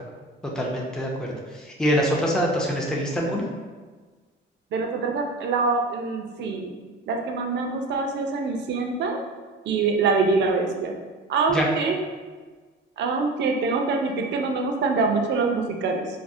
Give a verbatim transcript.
Totalmente de acuerdo. ¿Y de las otras adaptaciones te viste alguna? De las otras, la, mm, sí, las que más me han gustado ha sido Cenicienta y La Bella y la Bestia. Ya. Aunque, aunque tengo que admitir que no me gustan ya mucho los musicales.